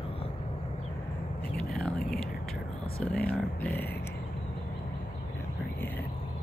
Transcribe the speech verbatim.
Like an alligator turtle, so they are big.